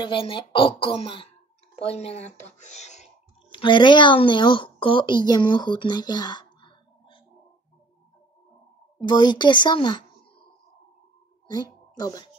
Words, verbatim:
Červené oko má. Poďme na to. Reálne oko idem ochutnať. Aha. Bojíte sa ma? Ne? Dobre.